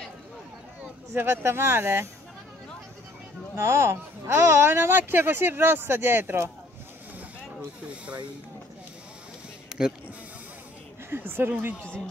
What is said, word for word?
Ti sei fatta male? No. Oh, ha una macchia così rossa dietro. Sarungi